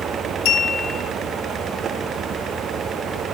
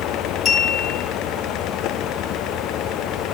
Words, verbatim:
(no speech)